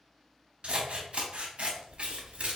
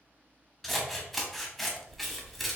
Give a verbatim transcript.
(no speech)